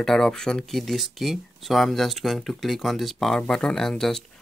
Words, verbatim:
better option key, this key. So I'm just going to click on this power button and just